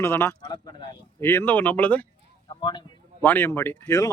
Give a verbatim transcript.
தானா? எந்த ஊர் நம்மளது? வாணியம்பாடி. இதெல்லாம்